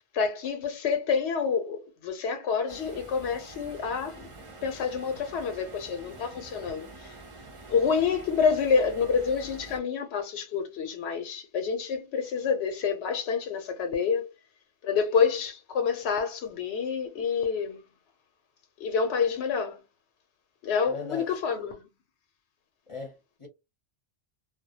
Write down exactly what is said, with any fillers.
para que você tenha o, você acorde e comece a pensar de uma outra forma, ver, poxa, não está funcionando. O ruim é que brasileiro, no Brasil a gente caminha a passos curtos, mas a gente precisa descer bastante nessa cadeia para depois começar a subir e, e ver um país melhor. É a É única verdade. forma. É.